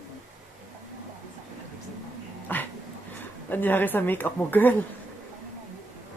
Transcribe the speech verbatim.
Ay, nangyari sa make-up mo, girl?